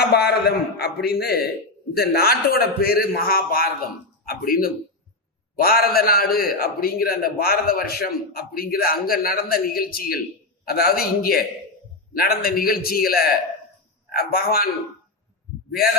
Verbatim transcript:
மகாபாரதம் அப்படின்னு இந்த நாட்டோட பேரு மகாபாரதம் அப்படின்னு பாரத நாடு அப்படிங்கிற அந்த பாரத வருஷம் அப்படிங்கிற அங்க நடந்த நிகழ்ச்சிகள், அதாவது இங்கே நடந்த நிகழ்ச்சிகளை பகவான் வேத